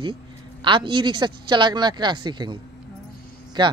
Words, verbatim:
जी आप e rickshaw चलाना क्या सीखेंगे? क्या